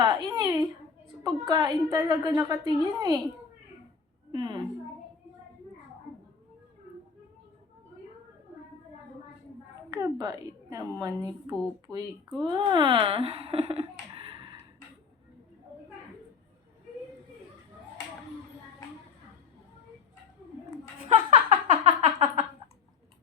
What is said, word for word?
Pagkain eh. Sa pagkain talaga nakatingin eh. Hmm. Kabait naman ni Pupoy ko ah.